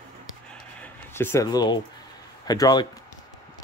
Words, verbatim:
Just a little hydraulic